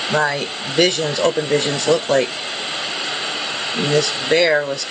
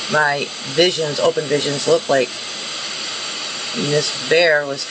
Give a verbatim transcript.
my visions, open visions, look like. And this bear was